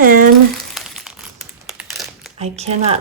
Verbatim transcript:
then I cannot